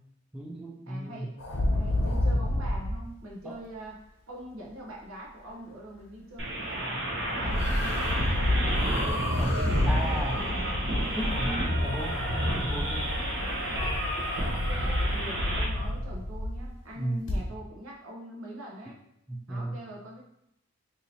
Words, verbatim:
À hay hay chơi chơi bóng bàn không? Mình Ồ, chơi à, ông dẫn theo bạn gái của ông nữa rồi mình đi chơi à, bàn cờ với nhau. trò chơi à, thích hả? Ồ, vui vui. Ok, bây giờ để tôi nói với chồng tôi nhé. Ừ. Anh nhà tôi cũng nhắc ông mấy lần ấy. Ok. À, ok rồi con